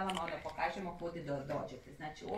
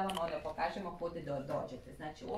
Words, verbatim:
vam onda pokažemo kud dođete. Znači